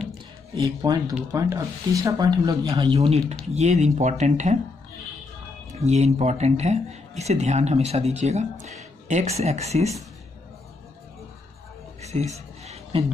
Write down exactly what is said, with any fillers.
एक पॉइंट, दो पॉइंट। अब तीसरा पॉइंट हम लोग यहाँ यूनिट, ये इम्पॉर्टेंट है, ये इम्पॉर्टेंट है, इसे ध्यान हमेशा दीजिएगा। एक्स एक्सिस में